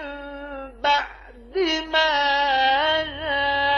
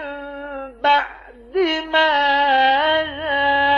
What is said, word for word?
بعد ما